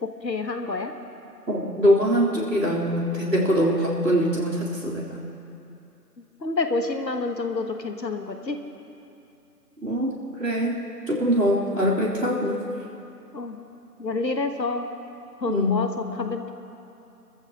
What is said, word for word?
오케이 한 거야? 어, 너가 한 쪽이 나은 것 같아. 내 거 너무 바쁜 일정을 찾았어, 내가. 삼백오십만 원 정도도 괜찮은 거지? 뭐, 그래. 조금 더 아르바이트 하고. 어, 열일해서 돈 응. 모아서 가면 돼.